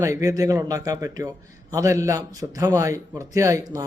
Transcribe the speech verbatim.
നൈവേദ്യങ്ങൾ ഉണ്ടാക്കാൻ പറ്റുമോ അതെല്ലാം ശുദ്ധമായി വൃത്തിയായി